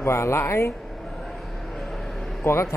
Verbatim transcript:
và lãi qua các